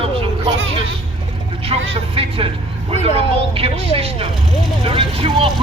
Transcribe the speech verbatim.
Unconscious. The trucks are fitted with a remote kill system. They're in two operations.